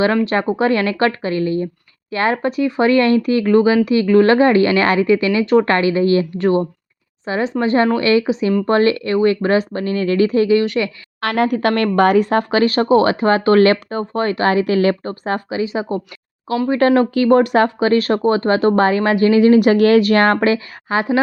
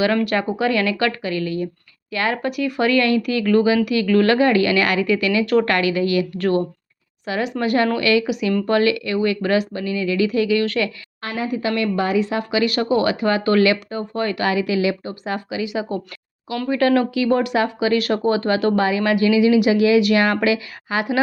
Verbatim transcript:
ગરમ ચાકુ કરી અને કટ કરી લઈએ। ત્યાર પછી ફરી અહીંથી ગ્લુગનથી ગ્લુ લગાડી અને આ રીતે તેને ચોંટાડી દઈએ। જુઓ, સરસ મજાનું એક સિમ્પલ એવું એક બ્રશ બનીને રેડી થઈ ગયું છે। આનાથી તમે બારી સાફ કરી શકો અથવા તો લેપટોપ હોય તો આ રીતે લેપટોપ સાફ કરી શકો, કોમ્પ્યુટરનો કીબોર્ડ સાફ કરી શકો અથવા તો બારીમાં ઝીણી ઝીણી જગ્યાએ જ્યાં આપણે હાથ ન